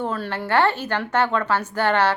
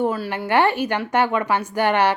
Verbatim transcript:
ఉండగా ఇదంతా కూడా పంచదార